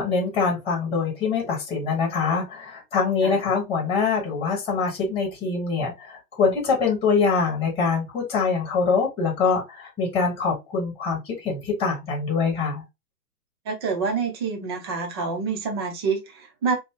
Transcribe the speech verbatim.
เน้นการฟังโดยที่ไม่ตัดสินนะนะคะทั้งนี้ค่ะนะคะหัวหน้าหรือว่าสมาชิกในทีมเนี่ยควรที่จะเป็นตัวอย่างในการพูดจาอย่างเคารพแล้วก็มีการขอบคุณความคิดเห็นที่ต่างกันด้วยค่ะ ถ้าเกิดว่าในทีมนะคะเขามีสมาชิกมา